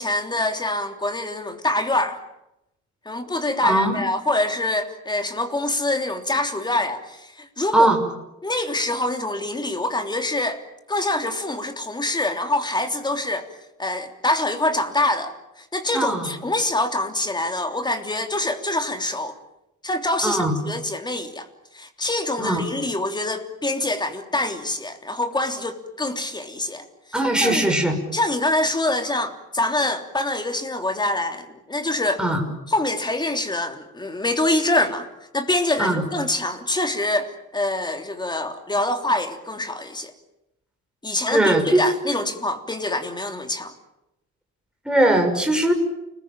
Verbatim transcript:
前的像国内的那种大院儿，什么部队大院呀、啊，或者是呃什么公司的那种家属院呀。如果那个时候那种邻里，我感觉是更像是父母是同事，然后孩子都是呃打小一块长大的。那这种从小长起来的，我感觉就是就是很熟，像朝夕相处的姐妹一样。这种的邻里，我觉得边界感就淡一些，然后关系就更铁一些。啊，是是是。像你刚才说的，像咱们搬到一个新的国家来，那就是后面才认识了没多一阵儿嘛，那边界感就更强，确实，呃，这个聊的话也更少一些。以前的边界感那种情况，边界感就没有那么强。是，其实